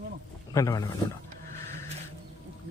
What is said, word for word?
വേണ്ട വേണ്ട വേണ്ട